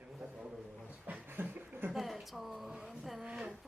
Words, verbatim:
네, 저한테는